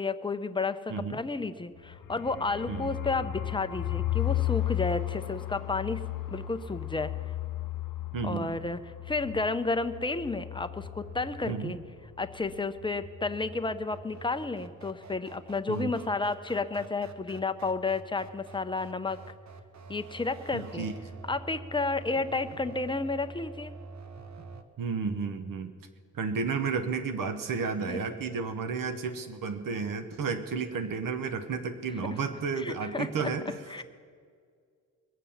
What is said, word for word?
या कोई भी बड़ा सा हम्म कपड़ा ले लीजिए और वो आलू को उस हम्म पे आप बिछा दीजिए कि वो सूख जाए अच्छे से, उसका पानी बिल्कुल सूख जाए। हम्म और फिर गरम गरम तेल में आप उसको तल करके हम्म अच्छे से, उस पर तलने के बाद जब आप निकाल लें तो उस पर अपना जो भी हम्म मसाला आप छिड़कना चाहे, पुदीना पाउडर, चाट मसाला, नमक, ये छिड़क करके जी। आप एक एयर टाइट कंटेनर में रख लीजिए। हम्म हम्म हम्म कंटेनर में रखने की बात से याद आया कि जब हमारे यहाँ चिप्स बनते हैं तो एक्चुअली कंटेनर में रखने तक की नौबत आती तो है,